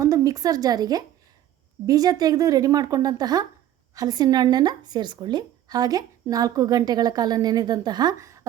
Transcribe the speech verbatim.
ಒಂದು ಮಿಕ್ಸರ್ ಜಾರಿಗೆ ಬೀಜ ತೆಗೆದು ರೆಡಿ ಮಾಡಿಕೊಂಡಂತಹ ಹಲಸಿನ ಹಣ್ಣನ್ನು ಸೇರಿಸ್ಕೊಳ್ಳಿ. ಹಾಗೆ ನಾಲ್ಕು ಗಂಟೆಗಳ ಕಾಲ ನೆನೆದಂತಹ